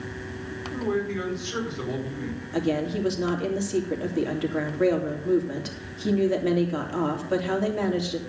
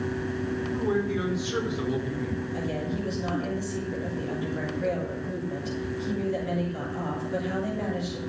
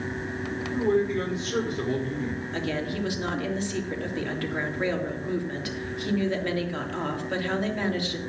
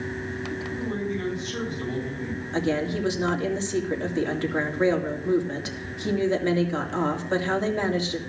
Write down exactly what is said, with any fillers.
Who wanted to go to service of Old Union? Again, he was not in the secret of the Underground Railroad movement. He knew that many got off, but how they managed it